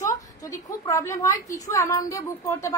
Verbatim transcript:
যদি খুব প্রবলেম হয় কিছু অ্যামাউন্ট দিয়ে বুক করতে